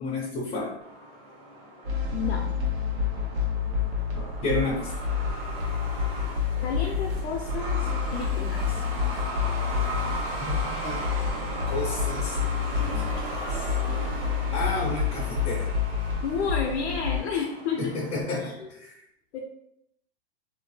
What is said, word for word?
Una estufa. No. Quiero una pista. Caliente cosas líquidas. Cosas líquidas. Ah, una cafetera. Muy bien.